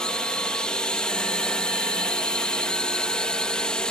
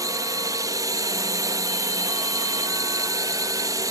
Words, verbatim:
(no speech)